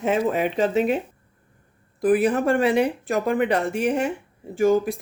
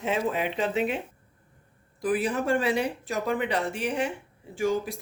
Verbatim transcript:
है वो ऐड कर देंगे। तो यहाँ पर मैंने चॉपर में डाल दिए हैं जो पिस्ता